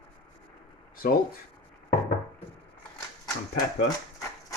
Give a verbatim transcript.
salt and pepper.